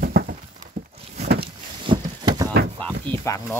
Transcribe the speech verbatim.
ฝากพี่ฝากน้อง